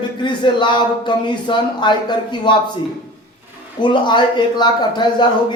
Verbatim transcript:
बिक्री से लाभ, कमीशन, आयकर की वापसी, कुल आय एक लाख अट्ठाईस हजार हो गया।